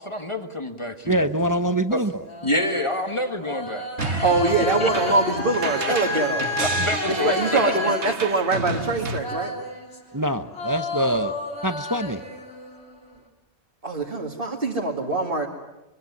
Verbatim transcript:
But I'm never coming back here. Yeah, the one on Long Beach Boulevard. Yeah, I'm never going back. Oh yeah, that one on Long Beach Boulevard, hella ghetto. Wait, you talking the one? That's the one right by the train tracks, right? No, that's the Compton Swap Meet. Oh, the Compton Swap. I'm thinking you're talking about the Walmart.